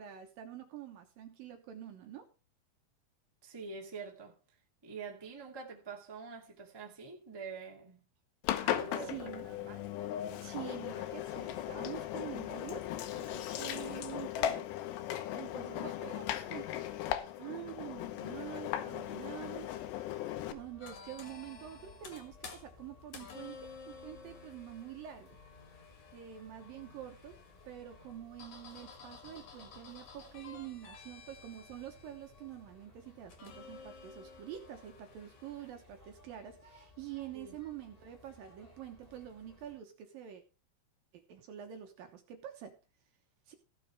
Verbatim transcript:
para estar uno como más tranquilo con uno, ¿no? Sí, es cierto. ¿Y a ti nunca te pasó una situación así de... Sí, normal. Sí, yo creo que sí. Cuando es que de un momento a otro teníamos que pasar como por un puente, un puente pues no muy largo, eh, más bien corto, pero como en el paso del puente había poca iluminación, pues como son los pueblos que normalmente, si te das cuenta, son partes oscuritas, hay partes oscuras, partes claras, y en ese momento de pasar del puente, pues la única luz que se ve son las de los carros que pasan. Sí.